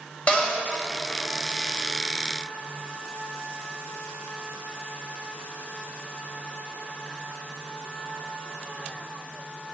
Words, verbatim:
(no speech)